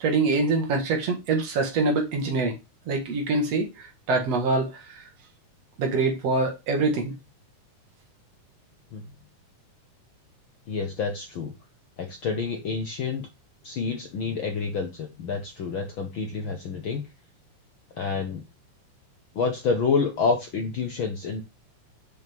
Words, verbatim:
Studying ancient construction helps sustainable engineering. Like you can see Taj Mahal, the Great Wall, everything. Mm, yes, that's true. Like studying ancient seeds need agriculture. That's true. That's completely fascinating. And what's the role of intuitions in